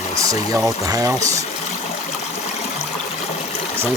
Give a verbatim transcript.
I'll see y'all at the house.